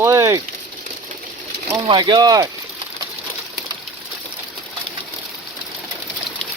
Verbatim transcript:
Leg. Oh my God.